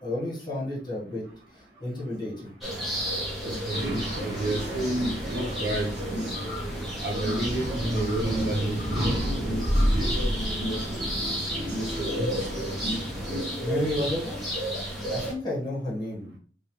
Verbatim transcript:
I always found it a bit intimidating. Obviously, not quite. I've been reading the Roman Mary Oliver? I think I know her name.